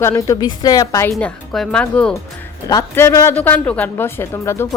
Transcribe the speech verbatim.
আমি তো বিশ্রাইয়া পাই না। কয় মা গো রাত্রের বেলা দোকান টোকান বসে, তোমরা দুপুর